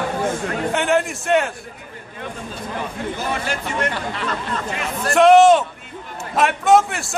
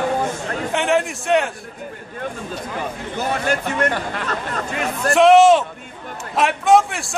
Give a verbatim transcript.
And then he says, so I prophesy.